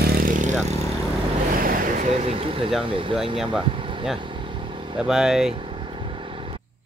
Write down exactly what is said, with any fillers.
thế nào. Tôi sẽ dành chút thời gian để đưa anh em vào nhá. Bye bye.